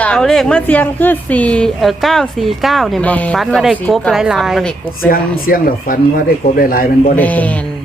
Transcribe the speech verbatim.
เอาเลขมาเสียงคือสี่เอ่อเก้าสี่เก้าเนี่ยบอกฝันว่าได้กบหลายๆเสียงเสียงแล้วฝันว่าได้กบหลายๆมันบ่ได้ตรง